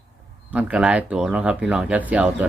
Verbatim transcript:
มันก็หลายตัวเนาะครับพี่น้องจักสิเอาตัว